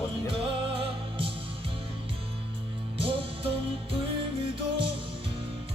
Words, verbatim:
어떤 의미도